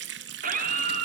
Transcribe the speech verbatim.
(no speech)